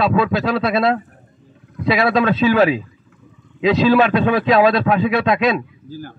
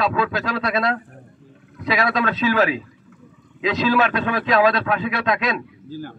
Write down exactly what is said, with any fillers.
কাপড় পেছানো থাকে না, সেখানে তো আমরা শিল মারি। এই শিল মারতে সময় কি আমাদের পাশে কেউ থাকেন?